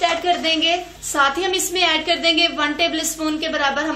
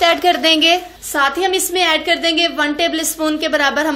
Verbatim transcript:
Add कर देंगे। साथ ही हम इसमें ऐड कर देंगे वन टेबल स्पून के बराबर हम